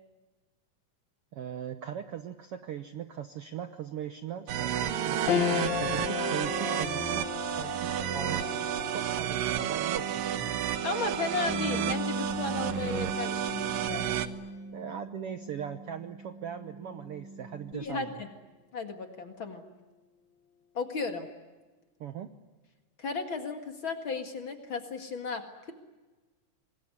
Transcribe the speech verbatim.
e, kara kazın kısa kayışını kasışına kazmayışına ama fena değil. Bence bir puan almaya yeter. E, hadi neyse, yani kendimi çok beğenmedim ama neyse. Hadi bir de sen. Hadi. Hadi bakalım, tamam. Okuyorum. Hı hı. Kara kazın kısa kayışını kasışına